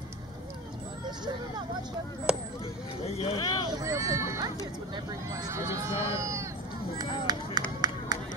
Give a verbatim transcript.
There you go. My kids would never even watch this.